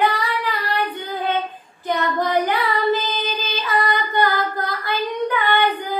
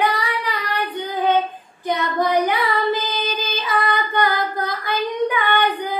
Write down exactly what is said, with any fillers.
नाज है क्या भला मेरे आका का अंदाज